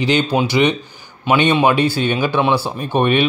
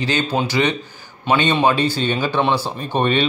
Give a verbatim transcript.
இதேபோன்று மணியம்பாடி ஸ்ரீ வெங்கட்ரமண சுவாமி கோவிலில்